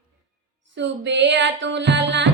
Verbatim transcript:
ਸੁਬਿਆ ਤੂੰ ਲਾਲਾ